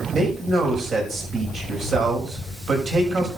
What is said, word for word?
Make no said speech yourselves, but take us